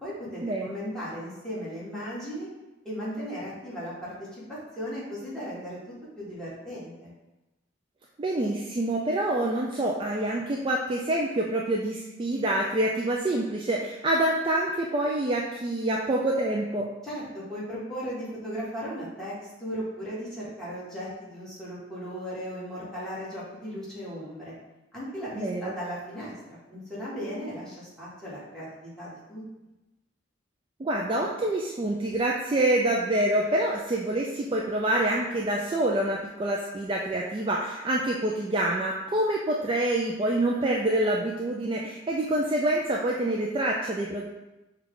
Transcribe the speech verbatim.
Poi potete Bene. commentare insieme le immagini e mantenere attiva la partecipazione così da rendere tutto più divertente. Benissimo, però non so, hai anche qualche esempio proprio di sfida creativa semplice, adatta anche poi a chi ha poco tempo? Certo, puoi proporre di fotografare una texture oppure di cercare oggetti di un solo colore o immortalare giochi di luce e ombre. Anche la vista Vero. dalla finestra funziona bene e lascia spazio alla creatività di tutti. Guarda, ottimi spunti, grazie davvero. Però se volessi poi provare anche da sola una piccola sfida creativa, anche quotidiana, come potrei poi non perdere l'abitudine e di conseguenza poi tenere traccia dei progressi?